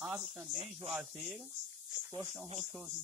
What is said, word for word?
árvore também, juazeiro, colchão rochoso